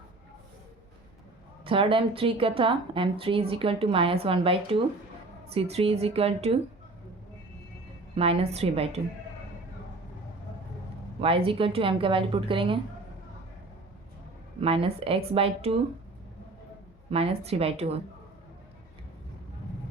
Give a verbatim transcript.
Third M three kata, M three is equal to minus one by two, C three is equal to minus three by two. Y is equal to M का value put करेंगे minus x by two minus three by two हो